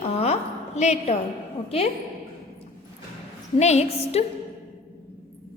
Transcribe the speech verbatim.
a letter. Okay. Next,